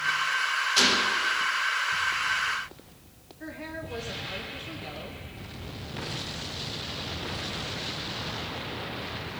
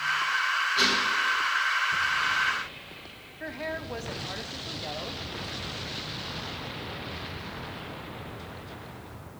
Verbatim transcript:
Her hair was an artificial yellow.